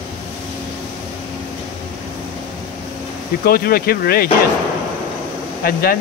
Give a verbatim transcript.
You go to the keep release, yes, and then